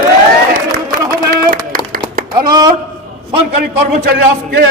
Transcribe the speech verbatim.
করা হবে, কারণ সরকারি কর্মচারী আজকে